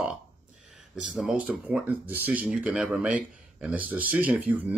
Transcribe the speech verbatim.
This is the most important decision you can ever make. And this decision, if you've